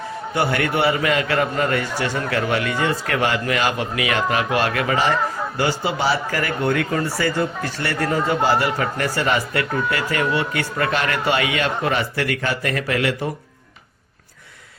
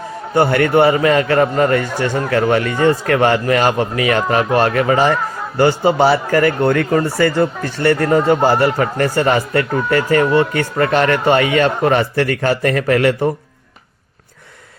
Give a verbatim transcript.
तो हरिद्वार में आकर अपना रजिस्ट्रेशन करवा लीजिए, उसके बाद में आप अपनी यात्रा को आगे बढ़ाएं। दोस्तों, बात करें गौरीकुंड से जो पिछले दिनों जो बादल फटने से रास्ते टूटे थे वो किस प्रकार है, तो आइए आपको रास्ते दिखाते हैं। पहले तो